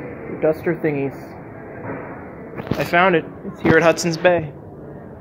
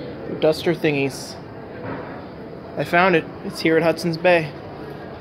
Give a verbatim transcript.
duster thingies. I found it. It's here at Hudson's Bay.